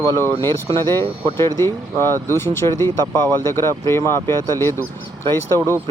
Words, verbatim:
వాళ్ళు నేర్చుకునేదే కొట్టేది, దూషించేది తప్ప వాళ్ళ దగ్గర ప్రేమ ఆప్యాయత లేదు. క్రైస్తవుడు